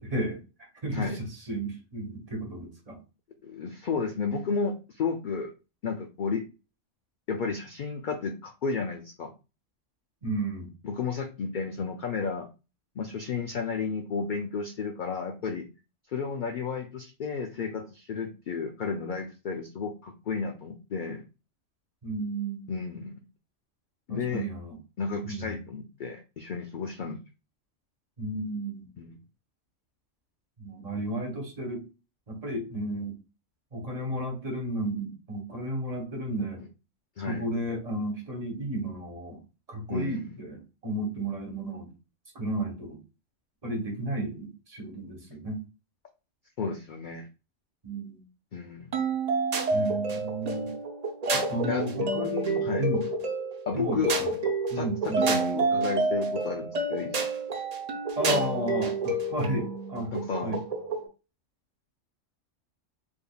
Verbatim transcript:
ええ、はい、出身ってことですか。そうですね。僕もすごく、なんかこう、やっぱり写真家ってかっこいいじゃないですか。うん、僕もさっき言ったように、そのカメラ、まあ、初心者なりにこう勉強してるから、やっぱりそれをなりわいとして生活してるっていう彼のライフスタイル、すごくかっこいいなと思って、うん、うん、で、仲良くしたいと思って一緒に過ごしたんですよ。うん、なりわいとしてる。やっぱり、うん、お金をもらってるんだ、お金をもらってるんで、そこで、はい、あの人にいいものをかっこいいって思ってもらえるものを作らないと、やっぱりできない仕事ですよね。そうですよね。うん。うん。うん、いや、僕、はい。あ、僕、さっきさんにお伺いしたいことあるんですけど、いいですか？ああ、はい。あ、はい。